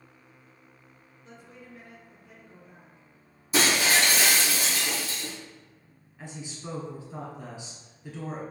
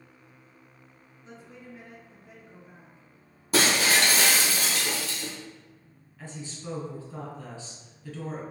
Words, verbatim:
Let's wait a minute and then go back. As he spoke or thought thus, the door opened.